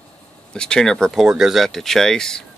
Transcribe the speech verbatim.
This tune-up report goes out to Chase.